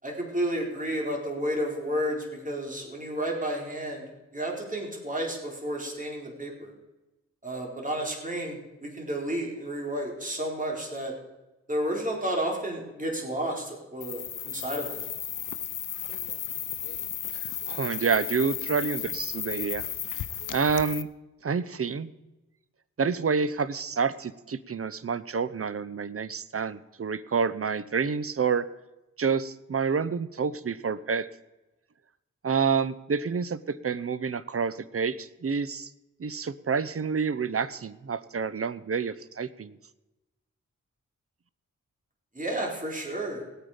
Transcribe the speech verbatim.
I completely agree about the weight of words, because when you write by hand, you have to think twice before staining the paper. Uh, but on a screen, we can delete and rewrite so much that the original thought often gets lost inside of it. Oh, yeah, you truly understood the idea. Um, I think that is why I have started keeping a small journal on my nightstand to record my dreams or just my random thoughts before bed. Um, the feelings of the pen moving across the page is is surprisingly relaxing after a long day of typing. Yeah, for sure.